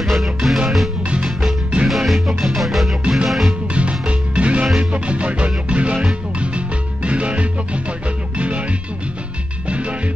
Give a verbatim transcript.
Papagayo, cuidadito, cuidadito, papagayo, cuidadito, cuidadito, papagayo, cuidadito, cuidadito, papagayo, cuidadito, cuidadito.